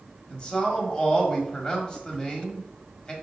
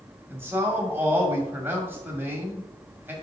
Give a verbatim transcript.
And some of all we pronounce the name